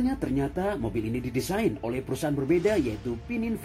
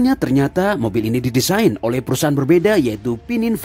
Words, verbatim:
Ternyata mobil ini didesain oleh perusahaan berbeda, yaitu Pinin